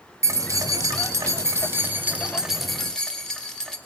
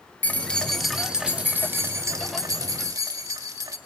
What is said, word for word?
(no speech)